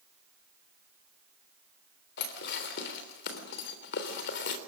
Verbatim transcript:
(no speech)